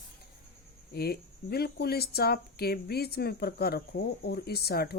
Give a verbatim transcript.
ये बिल्कुल इस चाप के बीच में प्रकार रखो और इस साठ